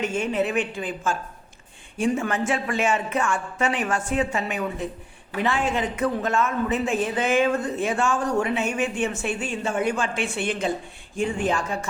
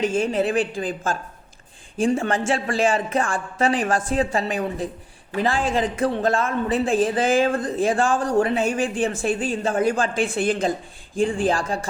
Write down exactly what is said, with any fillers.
நிறைவேற்றி வைப்பார். இந்த மஞ்சள் பிள்ளையாருக்கு அத்தனை வசியத்தன்மை உண்டு. விநாயகருக்கு உங்களால் முடிந்த ஏதாவது ஏதாவது ஒரு நைவேத்தியம் செய்து இந்த வழிபாட்டை செய்யுங்கள். இறுதியாக